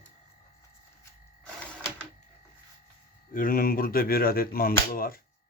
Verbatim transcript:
Ürünün burada bir adet mandalı var.